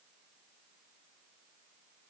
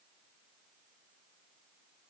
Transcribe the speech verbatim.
(no speech)